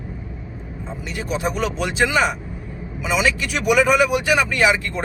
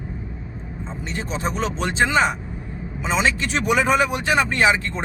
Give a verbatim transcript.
আপনি যে কথাগুলো বলছেন না, মানে অনেক কিছুই বলে ঢলে বলছেন, আপনি আর কি করে